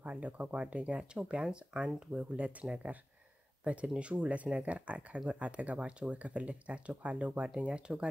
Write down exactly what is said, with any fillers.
ካለው ከጓደኛቸው ቢያንስ አንድ ወይ ሁለት ነገር በትንሹ ሁለት ነገር አጠገባቸው ወይ ከፈለፊታቸው ካለው ጓደኛቸው ጋር